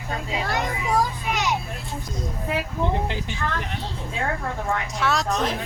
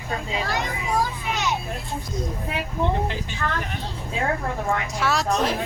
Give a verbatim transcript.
They're called Tarki. They're over on the right hand side.